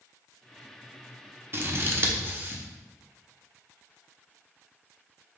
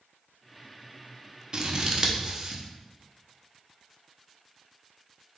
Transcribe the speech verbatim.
(no speech)